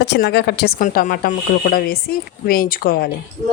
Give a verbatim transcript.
చిన్నగా కట్ చేసుకున్న టమాటా ముక్కలు కూడా వేసి వేయించుకోవాలి.